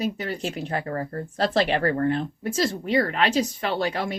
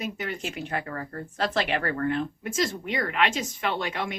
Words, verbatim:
think they're keeping track of records. That's like everywhere now. It's just weird. I just felt like, oh, maybe